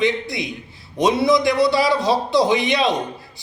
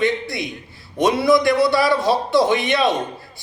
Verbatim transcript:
ব্যক্তি অন্য দেবতার ভক্ত হইয়াও